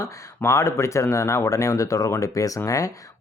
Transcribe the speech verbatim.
மாடு பிடிச்சிருந்ததுன்னா உடனே வந்து தொடர்பு கொண்டு பேசுங்க.